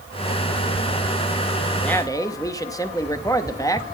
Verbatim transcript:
Nowadays, we should simply record the fact